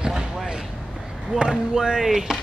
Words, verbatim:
One way. One way.